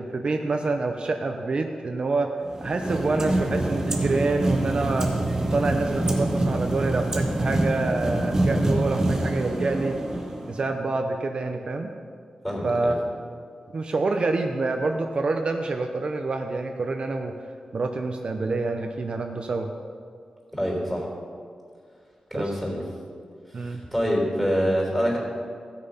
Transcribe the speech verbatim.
في بيت مثلا او في شقه في بيت ان هو احس بونس واحس ان في جيران وان انا طالع الناس بتخبط مثلا على جاري لو احتاج حاجه الجا له، هو لو احتاج حاجه يلجا لي، نساعد بعض كده يعني فاهم. ف شعور غريب يعني. برضو القرار ده مش هيبقى قرار لوحدي يعني، قرار انا ومراتي المستقبليه يعني اكيد هناخده سوا. ايوه صح، كلام بس سليم. مم. طيب آه، اسالك